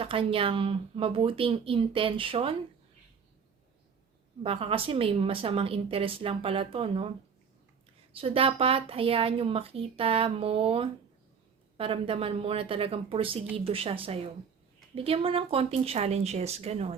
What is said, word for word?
sa kanyang mabuting intention. Baka kasi may masamang interest lang pala to, no? So, dapat hayaan yung makita mo, maramdaman mo na talagang porsigido siya sa'yo. Bigyan mo ng konting challenges, ganon.